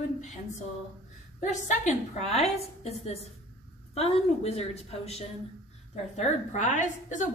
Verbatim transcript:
and pencil. Their second prize is this fun wizard's potion. Their third prize is a